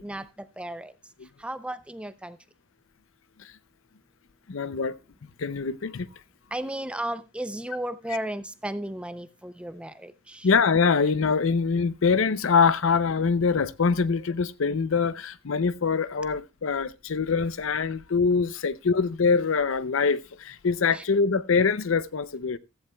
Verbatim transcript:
not the parents. How about in your country? Ma'am, what? Can you repeat it? I mean, um, is your parents spending money for your marriage? Yeah, yeah. You know, in, in parents are, are having the responsibility to spend the money for our uh, childrens and to secure their uh, life. It's actually the parents' responsibility.